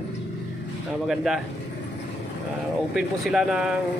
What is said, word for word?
Uh, maganda. Uh, open po sila ng